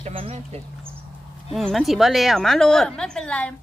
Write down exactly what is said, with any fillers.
แต่มันไม่เสร็จอืมมันสิบ่แล้วมาโลดไม่เป็นไร